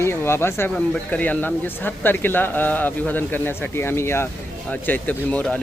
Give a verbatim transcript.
बाबासाहेब आंबेडकर यांना म्हणजे सात तारखेला अभिवादन करण्यासाठी आम्ही या चैत्यभूमीवर आलो.